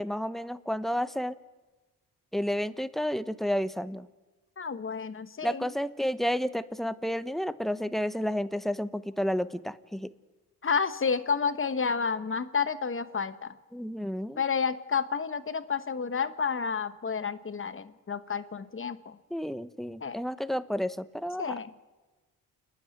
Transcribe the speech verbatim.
más o menos cuándo va a ser el evento y todo, yo te estoy avisando. Ah, bueno, La sí. cosa es que ya ella está empezando a pedir el dinero, pero sé que a veces la gente se hace un poquito la loquita. Jeje. Ah, sí, es como que ya va, más tarde todavía falta. Ujú. Pero ella capaz y lo quiere para asegurar para poder alquilar el local con tiempo. Sí, sí, es Eh, más que todo por eso, pero sí. ajá.